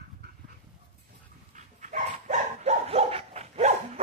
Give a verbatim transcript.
(no speech)